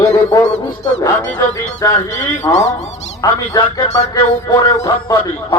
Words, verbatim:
আমি যদি চাহি আমি যাকে তাকে উপরে উঠাতে পারি।